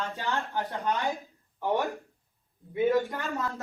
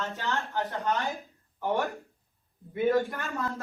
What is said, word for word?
लाचार, असहाय और बेरोजगार मानता